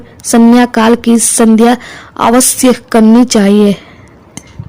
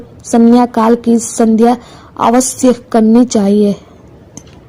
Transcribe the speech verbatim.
संध्या काल की संध्या अवश्य करनी चाहिए।